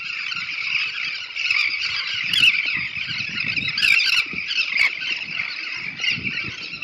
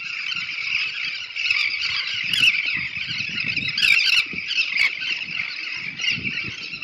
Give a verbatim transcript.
(no speech)